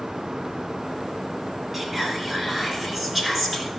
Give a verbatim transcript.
You know your life is just